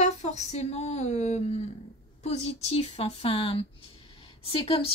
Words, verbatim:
pas forcément euh, positif. Enfin, c'est comme si